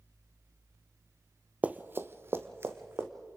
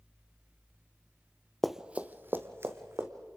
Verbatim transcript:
(no speech)